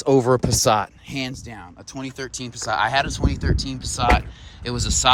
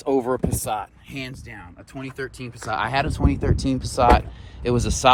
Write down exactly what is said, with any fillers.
over a Passat, hands down. A twenty thirteen Passat. I had a twenty thirteen Passat. It was a